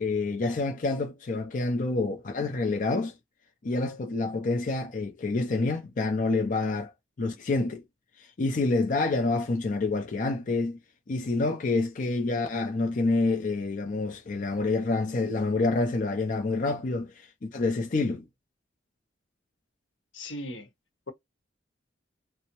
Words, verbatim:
eh, ya se van quedando, se van quedando atrás, relegados, y ya las pot- la potencia eh, que ellos tenían ya no les va a dar lo suficiente. Y si les da, ya no va a funcionar igual que antes. Y si no, que es que ya no tiene, eh, digamos, eh, la memoria RAM se, la memoria RAM se le va a llenar muy rápido y cosas de ese estilo. Sí,